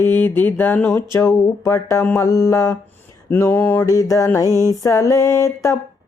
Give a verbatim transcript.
ಐದಿದನು ಚೌಪಟ ಮಲ್ಲ ನೋಡಿದ ನೈಸಲೇ ತಪ್ಪ